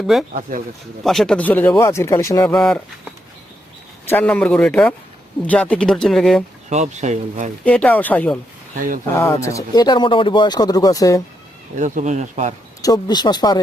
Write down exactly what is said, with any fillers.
থাকবে। পাশেরটাতে চলে যাব। আজকের কালেকশনে আপনার চার নম্বর গরু, এটা জাতে কি ধরছেন এটাকে? সব শাহিওয়াল ভাই। এটাও শাহিওয়াল। আচ্ছা আচ্ছা, এটার মোটামুটি বয়স কতটুকু আছে? এটা চব্বিশ মাস পার। চব্বিশ মাস পার।